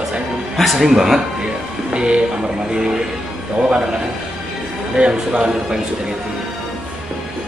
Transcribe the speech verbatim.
Ah, sering banget. Iya. Di kamar mandi cowok kadang-kadang ada yang suka nyerupain security.